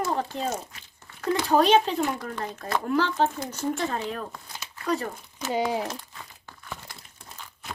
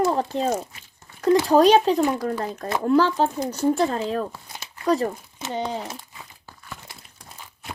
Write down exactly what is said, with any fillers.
것 같아요. 근데 저희 앞에서만 그런다니까요. 엄마 아빠는 진짜 잘해요. 그죠? 네.